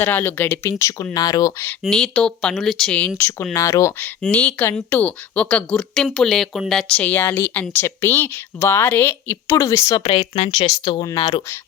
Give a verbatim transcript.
సంవత్సరాలు గడిపించుకున్నారో, నీతో పనులు చేయించుకున్నారో, నీకంటూ ఒక గుర్తింపు లేకుండా చేయాలి అని చెప్పి వారే ఇప్పుడు విశ్వ ప్రయత్నం చేస్తూ ఉన్నారు.